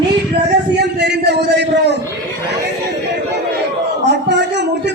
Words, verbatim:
NEET ரகசியம் தெரிந்த Uday bro அப்பாக்கு முட்டு